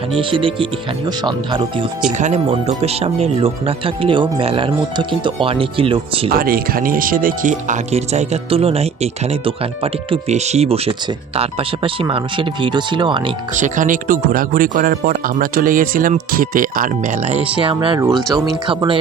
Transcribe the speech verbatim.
এখানে এসে দেখি এখানেও সন্ধ্যা আরতি হচ্ছে। এখানে মণ্ডপের সামনে লোক না থাকলেও মেলার মধ্যে কিন্তু অনেকই লোক ছিল। আর এখানে এসে দেখি আগের জায়গার তুলনায় এখানে দোকানপাট একটু বেশিই বসেছে। তার পাশাপাশি মানুষের ভিড়ও ছিল অনেক। সেখানে একটু ঘোরাঘুরি করার পর আমরা চলে গেছিলাম খেতে। আর মেলায় এসে আমরা রোল চাউমিন খাবো না